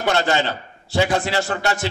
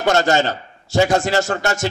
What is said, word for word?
করা যায় না। শেখ হাসিনা সরকার